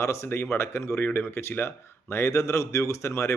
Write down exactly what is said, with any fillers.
R എസിന്റെയും വടക്കൻ കൊറിയയുടെയും ഒക്കെ ചില നയതന്ത്ര ഉദ്യോഗസ്ഥന്മാരെ